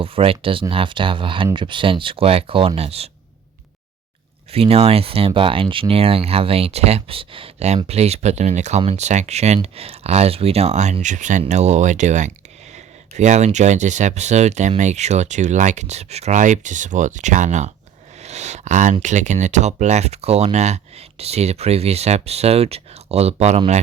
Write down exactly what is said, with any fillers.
Red doesn't have to have one hundred percent square corners. If you know anything about engineering, have any tips, then please put them in the comment section, as we don't one hundred percent know what we're doing. If you have enjoyed this episode, then make sure to like and subscribe to support the channel. And click in the top left corner to see the previous episode, or the bottom left